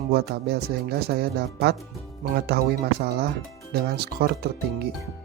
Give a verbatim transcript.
membuat tabel sehingga saya dapat mengetahui masalah dengan skor tertinggi.